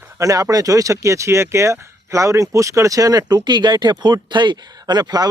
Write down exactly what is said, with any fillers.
અને આપણે જોઈ શકીએ છીએ કે ફ્લાવરિંગ પુષ્કળ છે અને ટૂંકી ગાંઠે ફૂટ થઈ અને ફ્લાવર